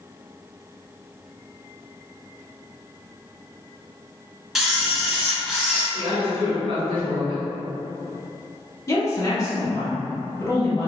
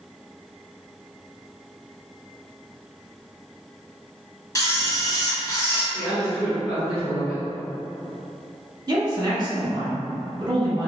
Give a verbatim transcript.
Yeah, that's true. Uh, that's true. Yeah, snacks is fun, but only one